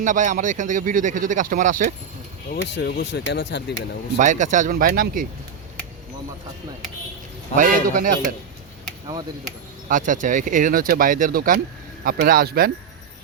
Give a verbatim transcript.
না ভাই আমাদের এখান থেকে ভিডিও দেখে যদি কাস্টমার আসে অবশ্যই অবশ্যই কেন ছাড় দিবেন না ভাইয়ের কাছে আসবেন। ভাইয়ের নাম কি? মোহাম্মদ হাসনাই। ভাই এই দোকানে আছেন? আমাদেরই দোকান। আচ্ছা আচ্ছা, এখানে হচ্ছে ভাইদের দোকান, আপনারা আসবেন।